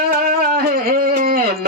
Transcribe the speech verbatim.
है